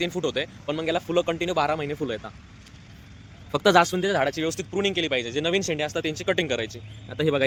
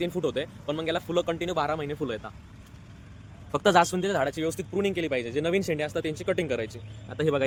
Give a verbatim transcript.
तीन फूट होते, पण मग याला फुलं कंटिन्यू बारा महिने फुलं येतात. फक्त जास्वंदीच्या झाडाची व्यवस्थित प्रूनिंग केली पाहिजे. जे नवीन शेंडे असतात त्यांची कटिंग करायची. आता हे बघा